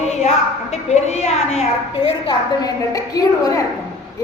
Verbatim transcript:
అంటే పెరియ అనే పేరుకి అర్థం ఏంటంటే కీడు అని అర్థం.